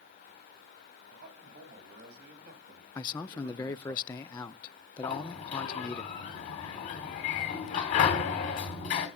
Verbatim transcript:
I saw from the very first day out that all heart needed